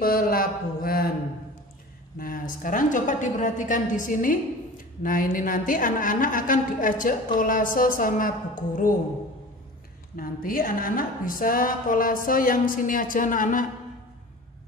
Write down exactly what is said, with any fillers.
pelabuhan. Nah, sekarang coba diperhatikan di sini. Nah, ini nanti anak-anak akan diajak kolase sama Bu Guru. Nanti anak-anak bisa kolase yang sini aja anak-anak.